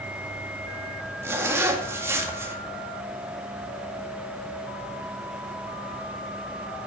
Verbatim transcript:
(no speech)